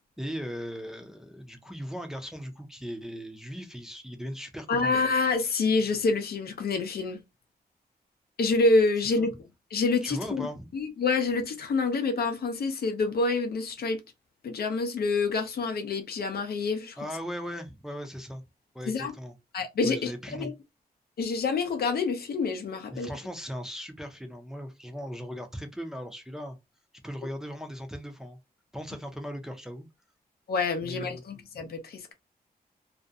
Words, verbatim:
Et euh, du coup, ils voient un garçon du coup qui est juif et ils, ils deviennent super copains. Ah, si, je sais le film, je connais le film. Je le, Tu, j'ai le, j'ai le tu vois titre. ou pas? Ouais, j'ai le titre en anglais, mais pas en français. C'est The Boy with the Striped Pajamas, le garçon avec les pyjamas rayés. Je crois que Ah c'est ouais, ouais, ouais, ouais, c'est ça. Ouais, c'est ça. exactement. Ouais. Mais Ouais, j'ai j'avais j'ai plus le nom. jamais, j'ai jamais regardé le film, mais je me Et rappelle. franchement, c'est un super film, hein. Moi, franchement, je regarde très peu, mais alors celui-là, je peux le regarder vraiment des centaines de fois, hein. Par contre, ça fait un peu mal au cœur, je t'avoue. Ouais, mais Mais, euh, j'imagine que c'est un peu triste.